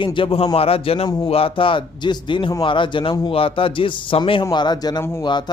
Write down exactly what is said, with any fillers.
जब हमारा जन्म हुआ था, जिस दिन हमारा जन्म हुआ था, जिस समय हमारा जन्म हुआ था,